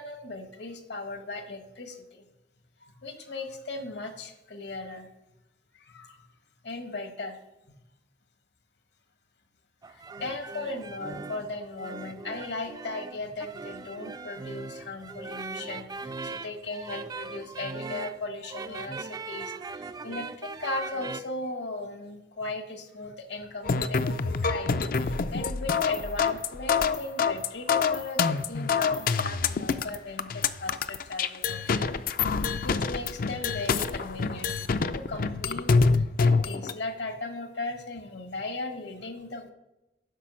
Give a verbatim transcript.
batteries powered by electricity, which makes them much clearer and better. And for, envir- for the environment, I like the idea that they don't produce harmful emission, so they can help reduce air, air pollution in our cities. Electric cars also um, quite smooth and comfortable to drive, and with advancements in battery technology, we now have longer range and faster charging options, which makes them very convenient. So companies like Tesla, Tata Motors, and Hyundai are leading the